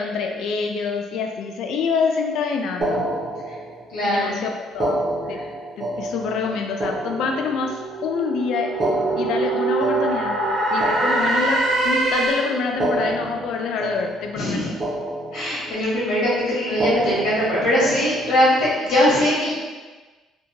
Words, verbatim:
entre ellos y así se iba desencadenando el Claro. negocio. Pero te, te, te súper recomiendo, o sea, tomate nomás un día y dale una oportunidad. Y por lo menos la mitad de la primera temporada no vas a poder dejar de ver, te prometo. En el primer capítulo ya te llega a atrapar. Pero sí, realmente, yo sí